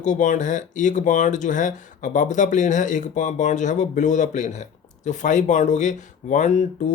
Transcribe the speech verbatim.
को बॉन्ड है, एक बॉन्ड जो है अबव द प्लेन है, एक बॉन्ड जो है वो बिलो द प्लेन है। जो फाइव बॉन्ड हो गए, वन टू